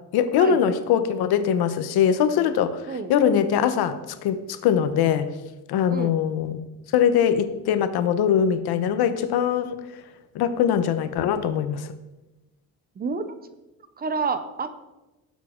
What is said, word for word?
夜の飛行機も出てますし、そうすると夜寝て朝着く、着くので、あの、それで行ってまた戻るみたいなのが一番楽なんじゃないかなと思います。ヨーロッパからア